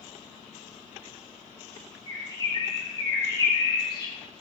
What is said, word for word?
(no speech)